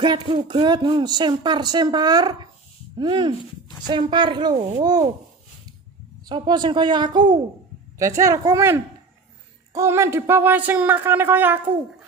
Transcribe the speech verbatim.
gugat gugat, hmm, sempar sempar, hmm, sempar lo. Oh. Sopo sing kaya aku? Jajal komen, komen di bawah sing makane kaya aku.